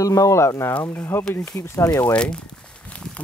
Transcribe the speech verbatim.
Little mole out now. I'm hoping to keep Sally away.